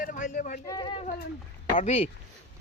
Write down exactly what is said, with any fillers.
পারবি?